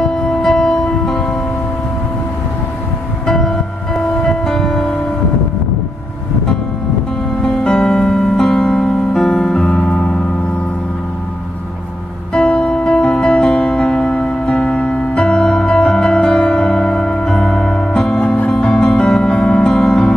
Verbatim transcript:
(no speech)